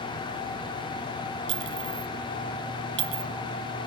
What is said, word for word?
(no speech)